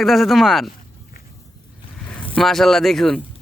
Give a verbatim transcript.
আছে তোমার মাশাআল্লাহ দেখুন